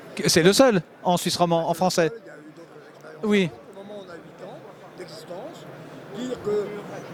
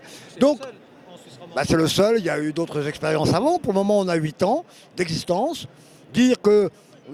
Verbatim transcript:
C'est Donc, le seul en Suisse romande. Bah, c'est le seul, il y a eu d'autres expériences oui. avant. Pour le moment, on a huit ans d'existence. Dire que